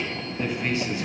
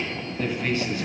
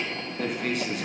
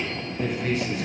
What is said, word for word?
Their faces